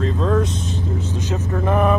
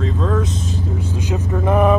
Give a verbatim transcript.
Reverse, there's the shifter knob.